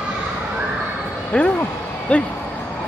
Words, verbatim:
Ayun o. Ay.